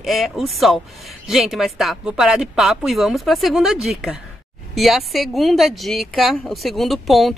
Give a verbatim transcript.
é o sol. Gente, mas tá, vou parar de papo e vamos para a segunda dica. E a segunda dica, o segundo ponto